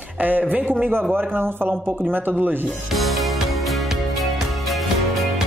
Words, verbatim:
É, vem comigo agora que nós vamos falar um pouco de metodologia.